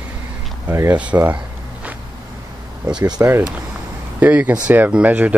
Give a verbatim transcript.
I guess uh, let's get started. Here you can see I've measured